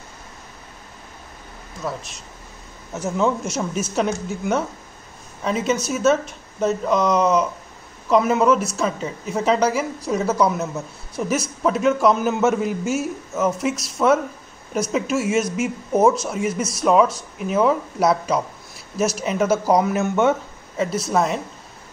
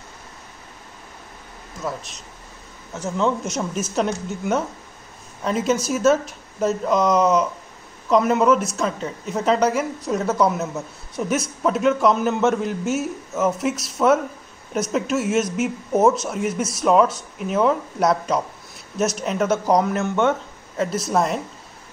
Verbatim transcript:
Right. As of now, just I'm disconnecting the, and you can see that that uh, COM number was disconnected. If I connect again, so you get the COM number. So this particular COM number will be uh, fixed for respect to U S B ports or U S B slots in your laptop. Just enter the COM number at this line.